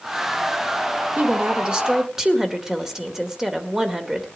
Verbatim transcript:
He went out and destroyed two hundred Philistines instead of one hundred.